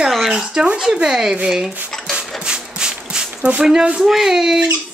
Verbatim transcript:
Colors, don't you, baby? Open those wings.